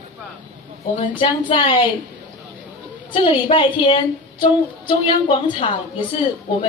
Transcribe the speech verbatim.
我们将在这个礼拜天中中央广场，也是我们。